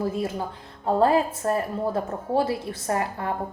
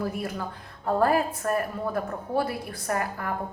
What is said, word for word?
ймовірно. Але це мода проходить і все. А